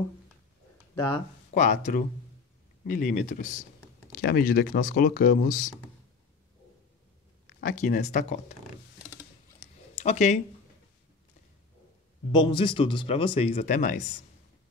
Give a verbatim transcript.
dá quatro milímetros, que é a medida que nós colocamos aqui nesta cota. Ok? Bons estudos para vocês, até mais!